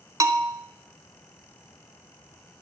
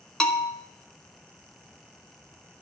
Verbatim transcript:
(no speech)